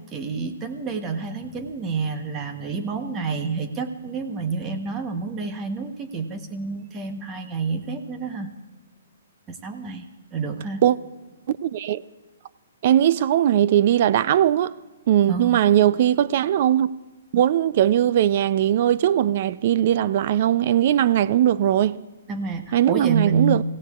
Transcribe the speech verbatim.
Chị tính đi đợt hai tháng chín nè, là nghỉ bốn ngày thì chắc nếu mà như em nói mà muốn đi hai nước chứ chị phải xin thêm hai ngày nghỉ phép nữa đó ha, là sáu ngày rồi được ha. Bốn ngày. Em nghĩ sáu ngày thì đi là đã luôn á. Ừ, ừ. Nhưng mà nhiều khi có chán không? Muốn kiểu như về nhà nghỉ ngơi trước một ngày đi đi làm lại không? Em nghĩ năm ngày cũng được rồi. năm ngày. Hai nước năm ngày mình... cũng được.